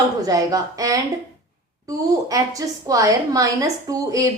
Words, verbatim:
out हो जाएगा and to H square minus two A